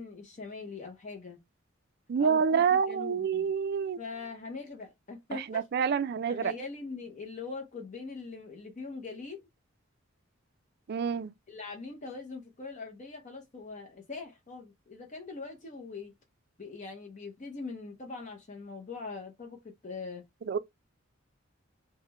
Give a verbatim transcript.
الشمالي او حاجة يا او الساحل الجنوبي، لهوي، فهنغرق. احنا فعلا هنغرق. تخيلي ان اللي هو القطبين اللي, اللي فيهم جليد امم اللي عاملين توازن في الكرة الأرضية، خلاص هو ساح خالص. إذا كان دلوقتي هو بي- يعني بيبتدي من، طبعا عشان موضوع طبقة آه،